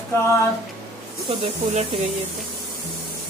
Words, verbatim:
उसको देखो उलट गई है तो